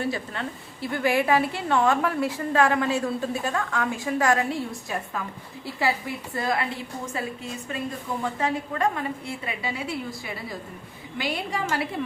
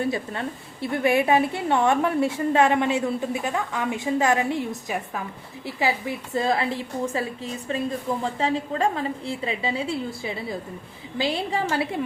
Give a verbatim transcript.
చెప్తున్నాను. ఇవి వేయడానికి నార్మల్ మిషన్ దారం అనేది ఉంటుంది కదా, ఆ మిషన్ దారాన్ని యూస్ చేస్తాము. ఈ కట్ బీట్స్ అండ్ ఈ పూసలకి స్ప్రింగ్కు మొత్తానికి కూడా మనం ఈ థ్రెడ్ అనేది యూస్ చేయడం జరుగుతుంది. మెయిన్గా మనకి